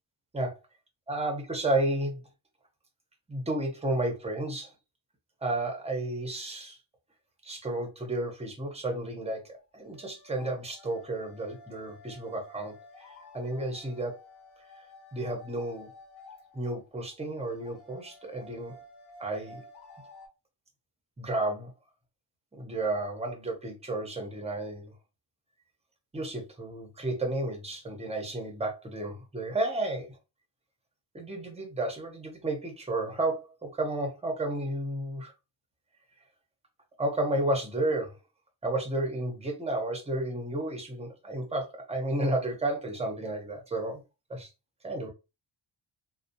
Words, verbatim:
Yeah, uh, because I do it for my friends. Uh, I s- scroll to their Facebook, something like I'm just kind of stalker of the, their Facebook account, and then I see that they have no new posting or new post, and then I grab the one of their pictures and then I use it to create an image, and then I send it back to them. Like, hey, where did you get that? Where did you get my picture? How how come how come you how come I was there? I was there in Vietnam. I was there in U S. When, in fact, I'm in another country, something like that. So that's kind of